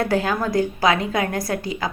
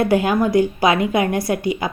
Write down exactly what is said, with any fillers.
दह्यामधील पाणी काढण्यासाठी